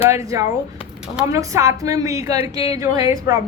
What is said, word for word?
घर जाओ, हम लोग साथ में मिल करके जो है इस प्रॉब्लम